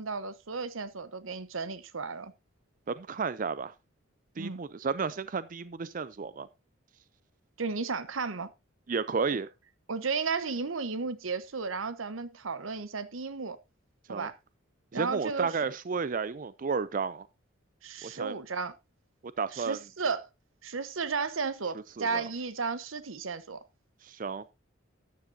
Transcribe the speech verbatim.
到的所有线索都给你整理出来了。咱们看一下吧，第一幕的，嗯、咱们要先看第一幕的线索吗？就是你想看吗？也可以。我觉得应该是一幕一幕结束，然后咱们讨论一下第一幕，好吧？你先跟我大概说一下，一共有多少章啊？十五章。我打算十四十四张线索加一张尸体线索。行。